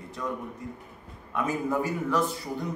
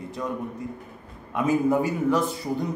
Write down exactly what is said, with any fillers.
याच्यावर बोलतील. आम्ही नवीन लस शोधून